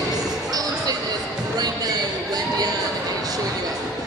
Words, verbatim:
How sickness right now when Diane is showing you up.